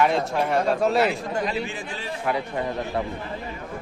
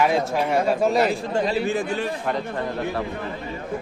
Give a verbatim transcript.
সাড়ে ছয় হাজার সাড়ে ছয় হাজার দাম।